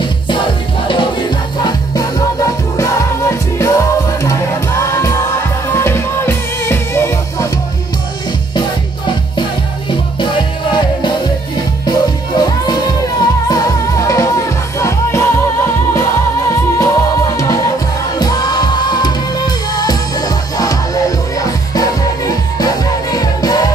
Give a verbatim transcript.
(no speech)